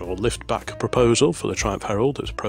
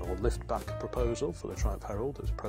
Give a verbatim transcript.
or lift back proposal for the Triumph Herald. It's